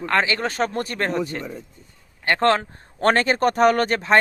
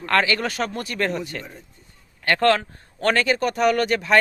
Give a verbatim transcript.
আর এগুলো সব মুচি বের হচ্ছে। এখন অনেকের কথা হলো যে ভাই